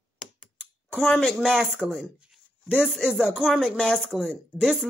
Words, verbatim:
karmic masculine. This is a karmic masculine. This